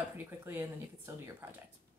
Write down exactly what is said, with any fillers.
pretty quickly, and then you can still do your project.